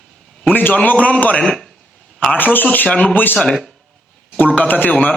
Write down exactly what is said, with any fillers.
উনি জন্মগ্রহণ করেন আঠারোশো ছিয়ানব্বই সালে কলকাতাতে ওনার